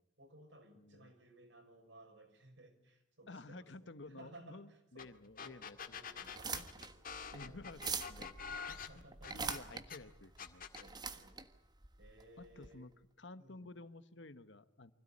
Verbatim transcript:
僕も多分一番うん。有名なあのワードだけ想像してますね。広東語の例の、例のやつですよね。今はちょっと敵が入ってるやつですよね。あとそのえ広東語で面白いのが、あ、